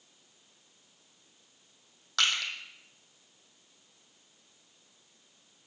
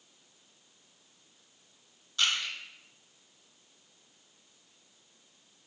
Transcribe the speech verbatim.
(no speech)